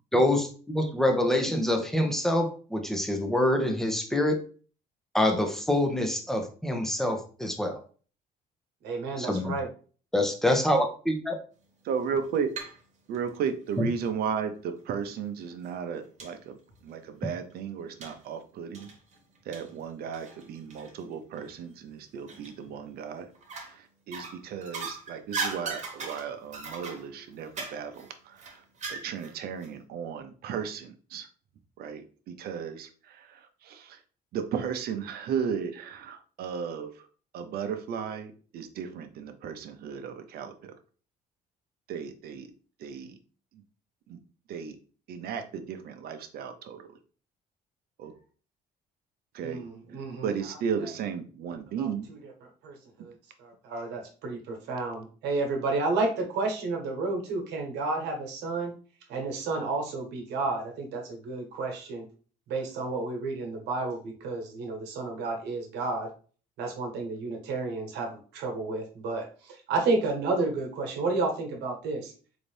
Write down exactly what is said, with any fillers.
Those, those revelations of himself, which is his word and his spirit, are the fullness of himself as well. Amen. So that's right. That's that's how I see that. So real quick, real quick, the reason why the persons is not a like a like a bad thing, or it's not off-putting, that one God could be multiple persons and it still be the one God, is because, like, this is why why a modalist should never battle a Trinitarian on persons, right? Because the personhood of a butterfly is different than the personhood of a caterpillar. They they they they enact a different lifestyle totally. Okay, mm-hmm. But it's still the same one being. Two different personhoods, Star Power. That's pretty profound. Hey, everybody. I like the question of the room too. Can God have a son, and the son also be God? I think that's a good question based on what we read in the Bible, because, you know, the Son of God is God. That's one thing the Unitarians have trouble with. But I think another good question, what do y'all think about this?